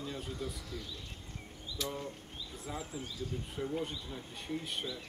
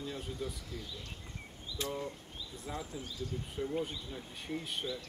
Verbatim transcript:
żydowskiego, to zatem, gdyby przełożyć na dzisiejsze